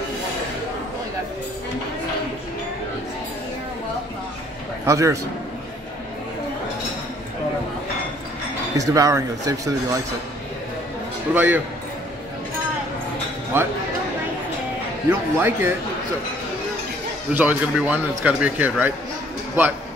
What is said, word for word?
How's yours? He's devouring it. Safe said that he likes it. What about you? What? I don't like it. You don't like it? So there's always going to be one, and it's got to be a kid, right? But